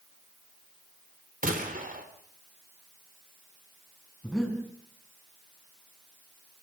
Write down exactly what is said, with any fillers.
(no speech)